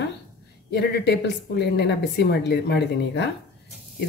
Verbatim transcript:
ಎರಡು table spoon ಎಣ್ಣೆನ ಬಿಸಿ ಮಾಡಲಿ ಮಾಡಿದ್ದೀನಿ. ಈಗ